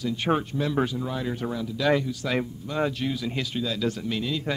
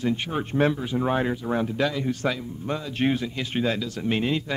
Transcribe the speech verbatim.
and church members and writers around today who say, well, Jews in history, that doesn't mean anything.